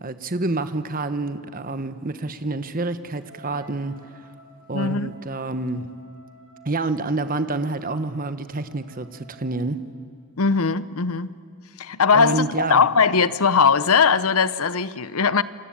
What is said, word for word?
äh, Züge machen kann ähm, mit verschiedenen Schwierigkeitsgraden und mhm. ähm, ja, und an der Wand dann halt auch nochmal, um die Technik so zu trainieren. Mhm, mhm. Aber hast du es ja auch bei dir zu Hause? Also das, also ich, ich